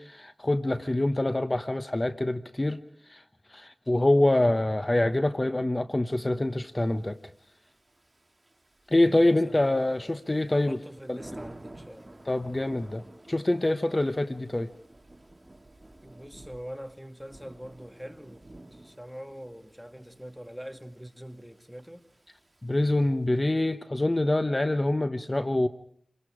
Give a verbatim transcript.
خد لك في اليوم تلات اربع خمس حلقات كده بالكتير، وهو هيعجبك وهيبقى من اقوى المسلسلات اللي انت شفتها انا متاكد. ايه طيب انت خلاص، شفت ايه طيب هحطه في الفترة الليست اللي- عندي ان شاء الله. طب جامد ده. شفت انت ايه الفتره اللي فاتت دي طيب؟ بص، هو انا في مسلسل برضه حلو كنت سامعه، مش عارف انت سمعته ولا لا، اسمه بريزون بريك، سمعته؟ بريزون بريك اظن ده العيال اللي هم بيسرقوا